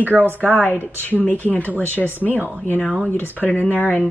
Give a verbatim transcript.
girl's guide to making a delicious meal, you know? You just put it in there and